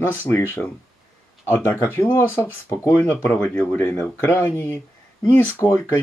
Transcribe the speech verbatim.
наслышан. Однако философ спокойно проводил время в Крании, нисколько